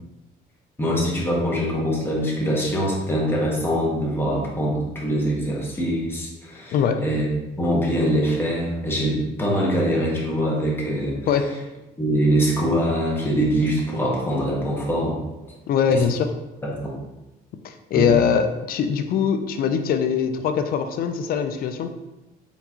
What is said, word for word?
Mais aussi, tu vas quand j'ai commencé la musculation, c'était intéressant de devoir apprendre tous les exercices Ouais, et comment bien les faire. Et j'ai pas mal galéré, tu vois, avec euh, ouais, les squats, les deadlifts pour apprendre la bonne forme. Et ouais, bien c'est sûr. intéressant. Et Mhm. euh, tu- du coup, tu m'as dit que tu y allais trois quatre fois par semaine, c'est ça la musculation?